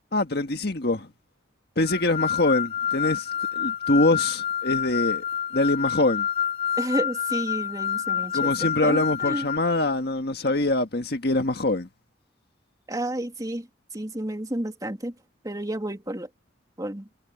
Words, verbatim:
Ah, treinta y cinco. Pensé que eras más joven. Tenés, tu voz es de, de alguien más joven. Sí, me hice mucho Como eso. siempre hablamos por llamada, no, no sabía, pensé que eras más joven. Ay, sí, sí, sí, me dicen bastante, pero ya voy por, lo- por